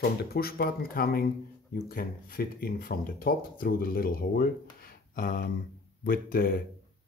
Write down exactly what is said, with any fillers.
From the push button coming, you can fit in from the top through the little hole. Um, with the